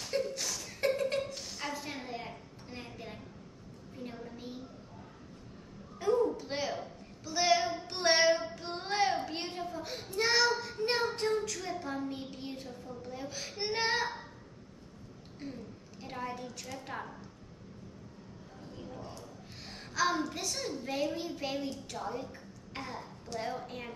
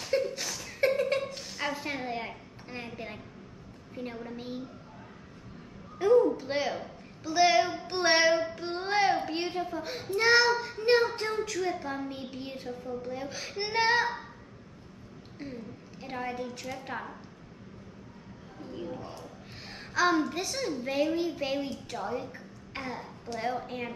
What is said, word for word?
I was trying to like, and I'd be like, if you know what I mean. Ooh, blue. Blue, blue, blue, beautiful. No, no, don't drip on me, beautiful blue. No. It already dripped on you. Um, this is very, very dark uh, blue, and